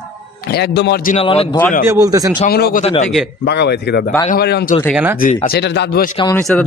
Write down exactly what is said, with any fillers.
একদম অরিজিনাল, অনেক ভর দিয়ে বলতেছেন। সংগ্রহ কোথা থেকে? বাঘাবাড়ি থেকে দাদা। বাঘাবাড়ি অঞ্চল থেকে না? আচ্ছা, এটার দাঁত বয়স কেমন হয়েছে দাদা?